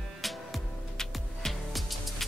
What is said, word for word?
(no speech)